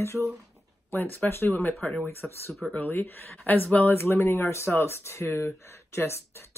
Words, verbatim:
schedule, when especially when my partner wakes up super early, as well as limiting ourselves to just